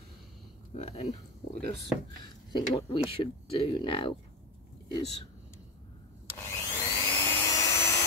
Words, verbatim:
then we'll just, I think what we should do now is